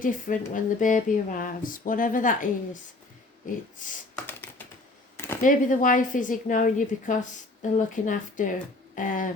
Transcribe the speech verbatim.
different when the baby arrives, whatever that is. It's maybe the wife is ignoring you because they're looking after um